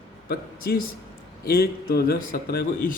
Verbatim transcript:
पच्चीस एक दो हज़ार सत्रह को